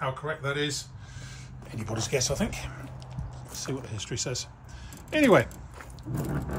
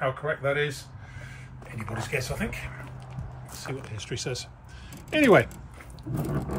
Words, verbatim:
how correct that is, anybody's guess, I think. Let's see what history says. Anyway,